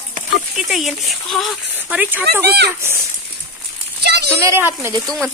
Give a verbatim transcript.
खुद की चाहिए। हाँ, अरे छाता घुस गया। तू मेरे हाथ में दे, तू मत